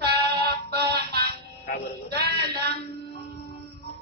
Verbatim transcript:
सर्वमङ्गलम्।